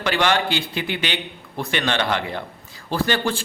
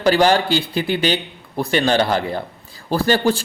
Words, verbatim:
परिवार की स्थिति देख उसे न रहा गया। उसने कुछ